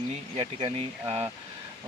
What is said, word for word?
या ठिकाणी